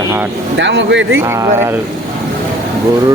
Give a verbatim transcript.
হাট, আর গরুর